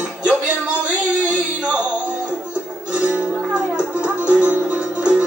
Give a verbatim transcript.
yo bien molino.